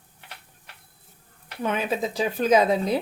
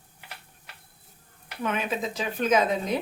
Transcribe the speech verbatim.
మామయ్య పెద్ద చెఫ్లు కాదండి.